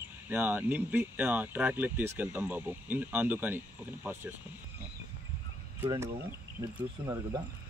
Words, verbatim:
నింపి ట్రాక్లోకి తీసుకెళ్తాం బాబు. అందుకని ఓకేనా, పాస్ చేసుకోండి. చూడండి బాబు, మీరు చూస్తున్నారు కదా